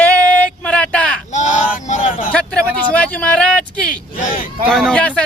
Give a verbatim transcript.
एक मराठा, छत्रपती शिवाजी महाराज की.